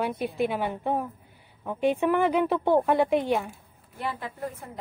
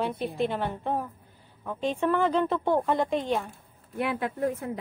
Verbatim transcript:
one fifty naman to. Okay, sa mga ganito po, kalateya. Yan, tatlo, isang